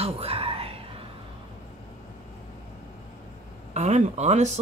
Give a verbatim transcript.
Okay. I'm honestly